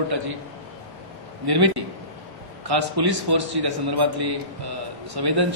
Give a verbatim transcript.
निर्मिती खास पोलीस फोर्सची त्या संदर्भातली संवेदनशील